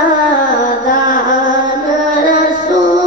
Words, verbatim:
आदान रसूल